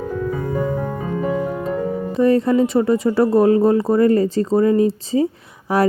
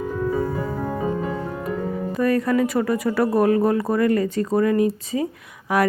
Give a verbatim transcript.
তো এখানে ছোট ছোট গোল গোল করে লেচি করে নিচ্ছি। আর